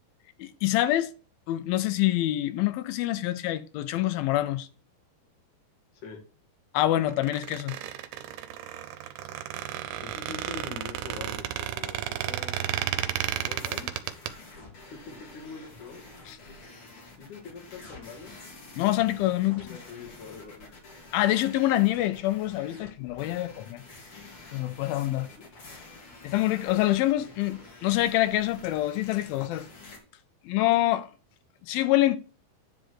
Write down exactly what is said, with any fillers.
Y, y, ¿sabes? No sé si, bueno, creo que sí en la ciudad sí hay, los chongos zamoranos. Sí. Ah, bueno, también es queso. Aquí siempre me he probado, pero online, que siempre tengo el show. Dicen que no está tan malo. No, están ricos, no me gusta. Ah, de hecho tengo una nieve de chongos ahorita que me lo voy a comer. Que me pueda onda. Está muy rico. O sea, los chongos, no sabía que era queso, pero sí está rico. O sea, no. Sí huelen